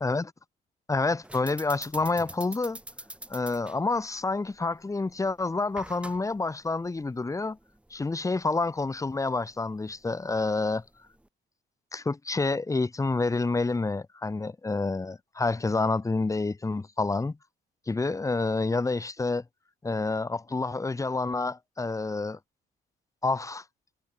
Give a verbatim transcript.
Evet, evet böyle bir açıklama yapıldı. Ee, ama sanki farklı imtiyazlar da tanınmaya başlandı gibi duruyor. Şimdi şey falan konuşulmaya başlandı işte. Ee, Kürtçe eğitim verilmeli mi? Hani e, herkese ana dilinde eğitim falan gibi. Ee, ya da işte e, Abdullah Öcalan'a e, af